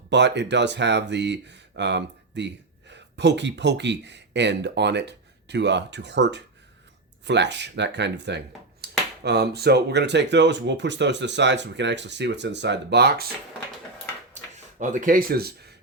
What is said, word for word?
but it does have the um, the pokey pokey end on it to uh, to hurt flesh, that kind of thing. Um, so we're going to take those. We'll push those to the side so we can actually see what's inside the box. Uh, the case is